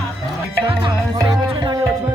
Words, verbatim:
(no speech)